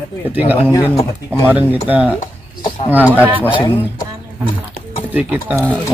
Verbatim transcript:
Jadi nggak mungkin kemarin kita mengangkat mesin ini. Jadi kita